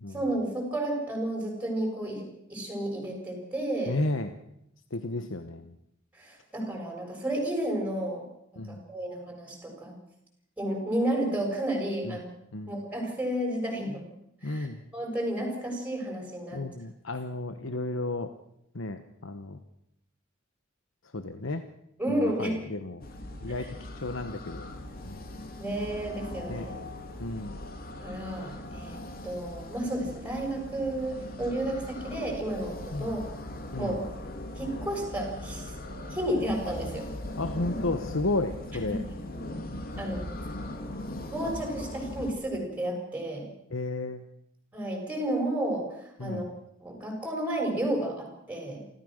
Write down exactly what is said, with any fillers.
うん。そうなんです。そっから、あの、ずっとにこう、い一緒に入れてて、ねえ、素敵ですよね。だから、なんかそれ以前の、なんかうん。恋の話とかに、になると、かなり、あの、うん。うん。もう学生時代の、うん。本当に懐かしい話になっちゃうん。あの、いろいろ、ね、あの、そうだよね。う。うん、わうん。かる。でも、意外と貴重なんだけど。で、ですよね。ね。うん。から、えーっと、まあそうです。大学の留学先で、今の夫と、うん。うん。もう、引っ越した日に出会ったんですよ。あ、本当、すごい、それ。あの、到着した日にすぐ出会って、えー、はい。っていうのも、あの、うん。学校の前に寮があって、